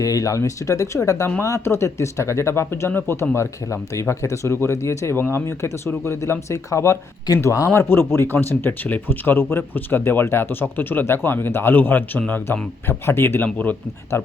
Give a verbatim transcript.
এই লাল মিষ্টিটা দেখছো, এটার দাম মাত্র তেত্রিশ টাকা, যেটা বাপের জন্মে প্রথমবার খেলাম। তো ইভা খেতে শুরু করে দিয়েছে এবং আমিও খেতে শুরু করে দিলাম সেই খাবার, কিন্তু আমার পুরোপুরি কনসেন্ট্রেট ছিল এই ফুচকার উপরে। ফুচকার দেওয়ালটা এত শক্ত ছিল, দেখো আমি কিন্তু আলু ভরার জন্য একদম ফাটিয়ে দিলাম পুরো। তার